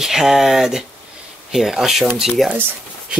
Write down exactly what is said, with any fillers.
had, here, I'll show them to you guys.